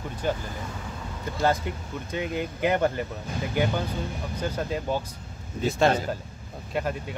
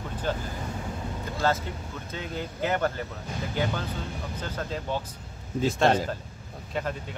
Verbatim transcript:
खुर्च्यो आसलेले ते प्लास्टीक खुर्च्यो एक गॅप आसले पळय त्या गॅपानसून अक्षरशः ते बॉक्स दिसताले त्या खातीर